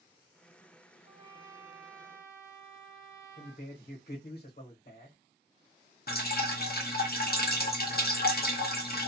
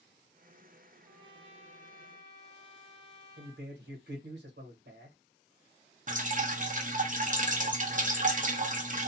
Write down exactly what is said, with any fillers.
Can you bear to hear good news as well as bad?